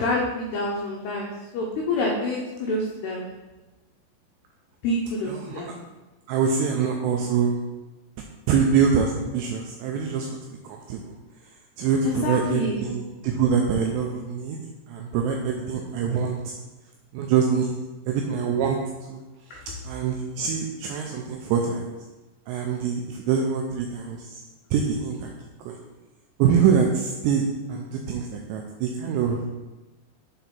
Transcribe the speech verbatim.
drag me down sometimes. So people that do it, kudos to them. Big kudos to them. I would say I'm not also pre-built as ambitious. I really just want to be comfortable. To be able to provide Exactly. everything people that I love need and provide everything I want. Not just me, everything I want to. And you see, trying something four times, I am the, if it doesn't work three times, take it in and keep going. But people that stay and do things like that, they kind of